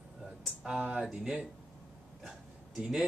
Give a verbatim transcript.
ጣዲኔ ዲኔ